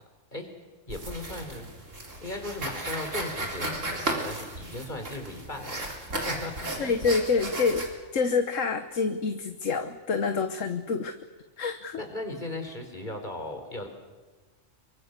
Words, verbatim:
哎，也不能算是，应该说是马上要正式进入，但是已经算进入一半了。所以就就就就是卡进一只脚的那种程度。那那你现在实习要到要